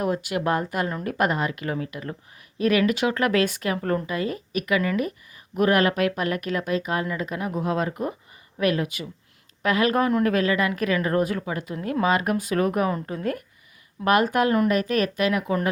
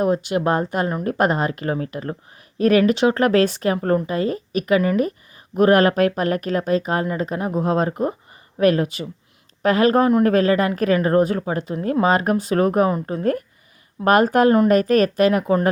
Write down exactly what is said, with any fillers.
వచ్చే బాల్తాల్ నుండి పదహారు కిలోమీటర్లు. ఈ రెండు చోట్ల బేస్ క్యాంపులు ఉంటాయి. ఇక్కడ నుండి గుర్రాలపై పల్లకీలపై కాలినడకన గుహ వరకు వెళ్ళొచ్చు. పహల్గాం నుండి వెళ్ళడానికి రెండు రోజులు పడుతుంది. మార్గం సులువుగా ఉంటుంది. బాల్తాల్ నుండి అయితే ఎత్తైన కొండ